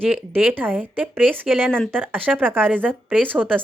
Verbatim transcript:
जे डेट आहे ते प्रेस केल्यानंतर अशा प्रकारे जर प्रेस होत असेल